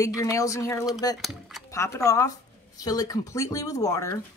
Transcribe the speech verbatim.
Dig your nails in here a little bit, pop it off, fill it completely with water.